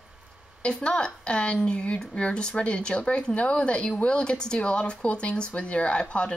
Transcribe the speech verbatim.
If not, and you, you're just ready to jailbreak, know that you will get to do a lot of cool things with your iPod